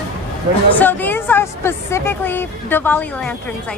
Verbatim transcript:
So these are specifically Diwali lanterns, I